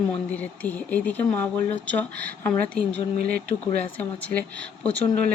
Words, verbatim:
মন্দিরের দিকে। এইদিকে মা বললো চ আমরা তিনজন মিলে একটু ঘুরে আসি। আমার ছেলে প্রচণ্ড